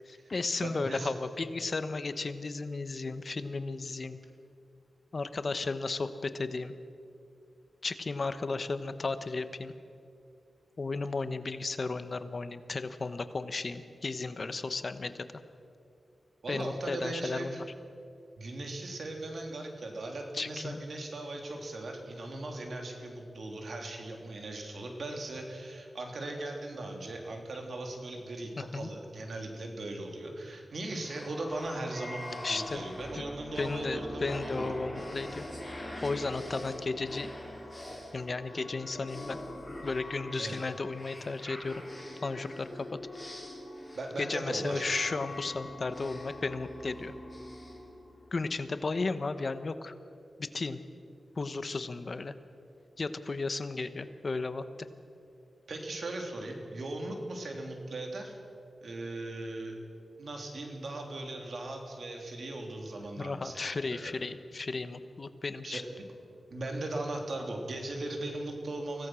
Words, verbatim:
Essin böyle hava. Bilgisayarıma geçeyim, dizimi izleyeyim, filmimi izleyeyim. Arkadaşlarımla sohbet edeyim. Çıkayım arkadaşlarımla tatil yapayım. Oyunumu oynayayım, bilgisayar oyunlarımı oynayayım. Telefonda konuşayım. Gezeyim böyle sosyal medyada. Beni Valla mutlu eden Antalya'da şeyler yaşayıp bunlar. güneşi sevmemen garip geldi. Alaaddin mesela Çıkayım. güneşli havayı çok sever. İnanılmaz enerjik ve mutlu olur. Her şeyi yapma enerjisi olur. Bense Ankara'ya geldim daha önce. Ankara'nın havası böyle gri, kapalı. Genellikle böyle oluyor. Niyeyse o da bana her zaman mutluluk İşte veriyor. Bence onun doğal benim de olduğunu benim de o olmalıydı. O yüzden hatta ben gececiyim, yani gece insanıyım ben. Böyle gündüz genelde uyumayı tercih ediyorum. Panjurları kapatıp. ben, Gece bence mesela normal. şu an bu saatlerde olmak beni mutlu ediyor. Gün içinde bayayım abi, yani yok. Biteyim. Huzursuzum böyle. Yatıp uyuyasım geliyor öyle vakti. Peki şöyle sorayım. Yoğunluk mu seni mutlu eder? Ee, nasıl diyeyim? Daha böyle rahat ve free olduğun zamanlar mı Rahat, seni free, mutlu eder? free, free mutluluk benim için. E, bende de anahtar bu. Geceleri benim mutlu olmama